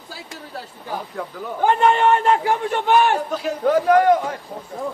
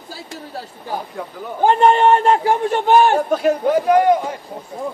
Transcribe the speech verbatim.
Zeker niet als je gaat. Ja, nou ja, daar komen ze op.